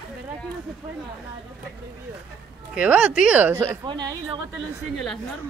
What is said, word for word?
¿Verdad que no se puede ni hablar? Está prohibido. ¿Qué va, tío? Te lo pone ahí y luego te lo enseño las normas.